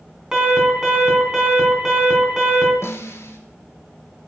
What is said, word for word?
(no speech)